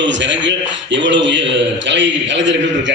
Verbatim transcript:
ஜனங்கள் எவ்வளவு கலை கலைஞர்கள் இருக்காங்க.